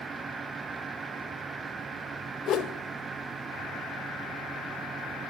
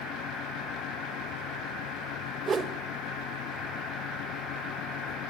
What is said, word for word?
(no speech)